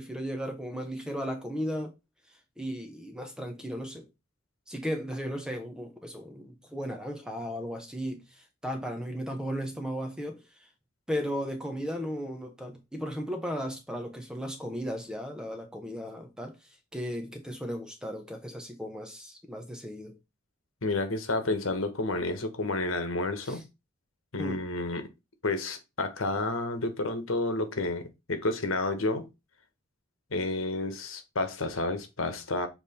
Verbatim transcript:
prefiero llegar como más ligero a la comida y, y más tranquilo, no sé. Sí que desayuno, no sé, un, un- eso, un jugo de naranja o algo así, tal, para no irme tampoco en el estómago vacío, pero de comida no, no tal. Y por ejemplo, para las, para lo que son las comidas ya, la, la comida tal, ¿qué, qué te suele gustar o qué haces así como más, más de seguido? Mira que estaba pensando como en eso, como en el almuerzo. Mm, Mm, pues acá de pronto lo que he cocinado yo es pasta, ¿sabes? Pasta